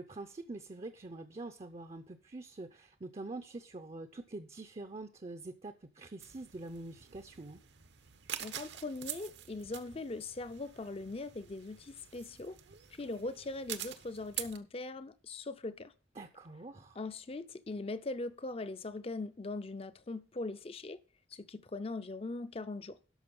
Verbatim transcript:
le principe, mais c'est vrai que j'aimerais bien en savoir un peu plus, heu, notamment, tu sais, sur, heu, toutes les différentes, heu, étapes précises de la momification, hein. Donc en premier, ils enlevaient le cerveau par le nez avec des outils spéciaux, puis ils retiraient les autres organes internes, sauf le cœur. D'accord. Ensuite, ils mettaient le corps et les organes dans du natron pour les sécher, ce qui prenait environ quarante jours.